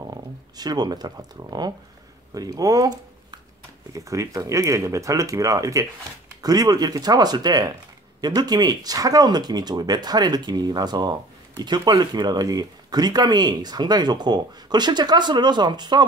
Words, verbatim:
어, 실버 메탈 파트로. 그리고 이렇게 그립등. 여기가 이제 메탈 느낌이라 이렇게 그립을 이렇게 잡았을 때 느낌이 차가운 느낌이 있죠. 메탈의 느낌이 나서 이 격발 느낌이라 이게 그립감이 상당히 좋고, 그리고 실제 가스를 넣어서 한번 쏴